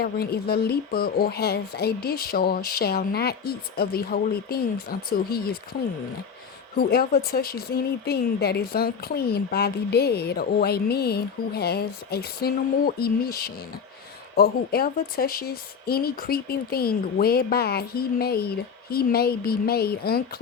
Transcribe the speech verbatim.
Wherein is a leper or has a discharge shall not eat of the holy things until he is clean. Whoever touches anything that is unclean by the dead, or a man who has a seminal emission, or whoever touches any creeping thing whereby he made he may be made unclean,